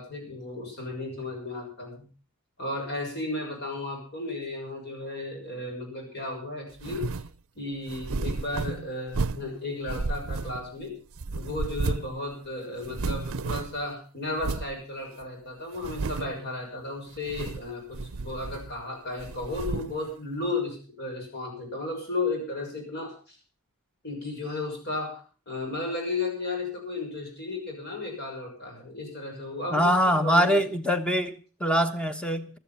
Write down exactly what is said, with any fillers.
थे कि वो उस समय नहीं समझ में आता है। और ऐसे ही मैं बताऊं आपको, मेरे यहाँ जो है अ, मतलब क्या हुआ एक्चुअली कि एक बार अ, एक लड़का था क्लास में, वो जो है बहुत अ, मतलब थोड़ा सा नर्वस टाइप का लड़का रहता था, वो हमेशा बैठा रहता था। उससे अ, कुछ वो अगर कहा कहे कहो तो वो बहुत लो रिस्पॉन्स देता, मतलब स्लो एक तरह से, इतना कि जो है उसका अ, मतलब लगेगा कि यार इसका कोई इंटरेस्ट ही नहीं, कितना बेकार लड़का है, इस तरह से हुआ। अब हाँ हाँ, उसकी हमारे बॉडी, इधर भी क्लास में ऐसे